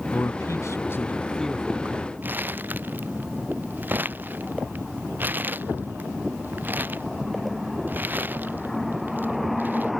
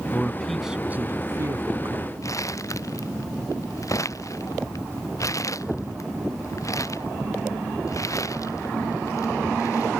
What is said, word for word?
more peace with the fearful